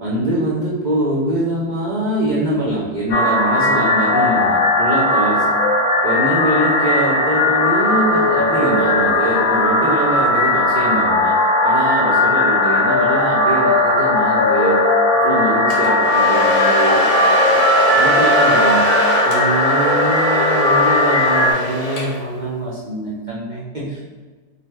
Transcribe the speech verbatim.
வந்து வந்து போகுதம்மா எண்ணமெல்லாம். என்னோட மனசெல்லாம் வர்ணமெல்லாம். முல்லா கலர்ஸ். என்ன விழிக்காதபடி வர்ண எப்படிங்க மாறும் அது? ஒரு ரெட் கலரா இருக்கிறது பச்சையா மாறுமா? ஆனா அவர் சொல்றாரு, "என்னோட எண்ணமெல்லாம் அப்படியே நெறைய மாறுது. அவ்ளோ மகிழ்ச்சியா இருக்கு." அப்படிங்கிற மாரி. படத்துலலாம் வரும். "ஓ! ஓ! ஓ! சின்ன கண்ணே"